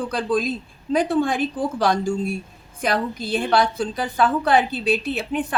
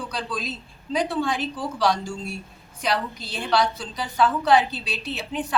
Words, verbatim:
होकर बोली, मैं तुम्हारी कोख बांध दूंगी। स्याहू की यह बात सुनकर साहूकार की बेटी अपने